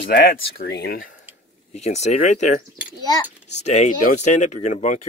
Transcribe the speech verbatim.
that screen. You can stay right there. Yep. Stay. Yes. Don't stand up. You're going to bunk your